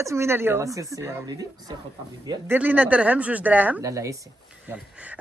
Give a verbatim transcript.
تمينا اليوم. سير السياره وليدي، سير خذ الطابليت ديالك. دير لنا درهم جوج دراهم. لا لا يسير يلا.